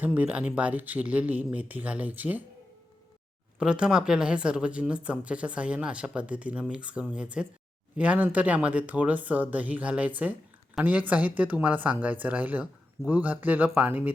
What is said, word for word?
कोथिंबीर आणि बारीक चिरलेली मेथी घालायची आहे. प्रथम आपल्याला हे सर्व जिन्नस चमच्याच्या साहाय्याने अशा पद्धतीनं मिक्स करून घ्यायचे आहेत. यानंतर यामध्ये थोडंसं दही घालायचं आहे आणि एक साहित्य तुम्हाला सांगायचं राहिलं, गूळ घातलेलं पाणी मी